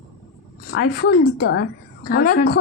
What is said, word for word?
iPhone দিতে হয় অনেক